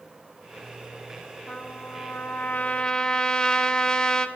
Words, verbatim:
(no speech)